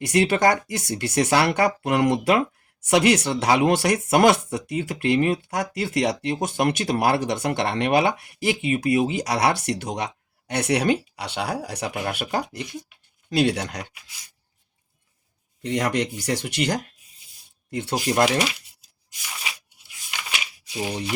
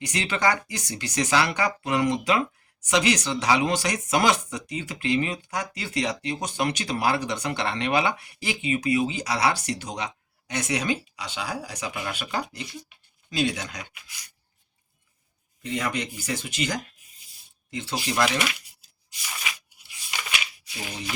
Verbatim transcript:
इसी प्रकार इस विशेषांक का पुनर्मुद्रण सभी श्रद्धालुओं सहित समस्त तीर्थ प्रेमियों तथा तीर्थ यात्रियों को समुचित मार्गदर्शन कराने वाला एक उपयोगी आधार सिद्ध होगा, ऐसे हमें आशा है। ऐसा प्रकाशक का एक निवेदन है। फिर यहाँ पे एक विषय सूची है तीर्थों के बारे में, तो ये